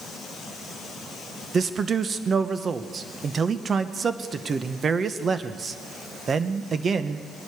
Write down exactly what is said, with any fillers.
This produced no results until he tried substituting various letters. Then, again,